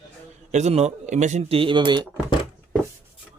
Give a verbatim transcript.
এর জন্য এই মেশিনটি এভাবে